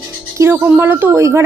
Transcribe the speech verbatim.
কীরকম বলো তো, ওই ঘরে